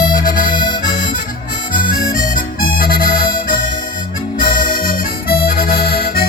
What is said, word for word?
(no speech)